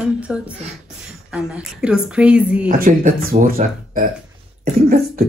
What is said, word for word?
It was crazy. Actually, that's what I, uh, I think that's the